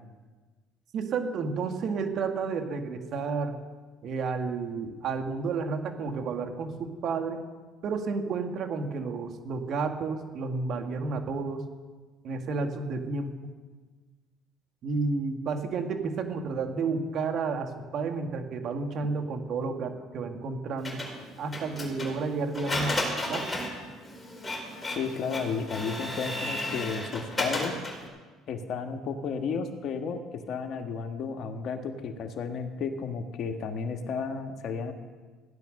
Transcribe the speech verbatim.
Sí, exacto. Entonces él trata de regresar eh, al, al mundo de las ratas como que para hablar con sus padres, pero se encuentra con que los, los gatos los invadieron a todos en ese lapso de tiempo. Y básicamente empieza como a tratar de buscar a, a sus padres mientras que va luchando con todos los gatos que va encontrando hasta que logra llegar, digamos, a la capital. Sí, claro, ahí, ahí se encuentra que sus padres estaban un poco heridos, pero estaban ayudando a un gato que casualmente como que también estaba, se había